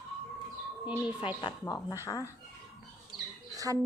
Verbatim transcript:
ไม่มีไฟตัดหมอกนะคะคัน